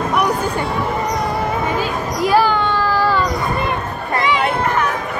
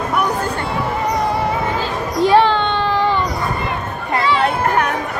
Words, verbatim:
Oh, it's this way. Yeah. Okay, hands